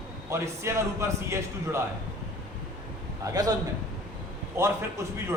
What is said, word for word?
और इससे अगर ऊपर सी एच टू जुड़ा है, आ गया समझ में, और फिर कुछ भी जुड़ा